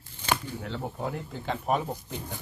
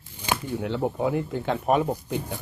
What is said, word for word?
ที่อยู่ในระบบเพราะนี่เป็นการเพาะระบบปิด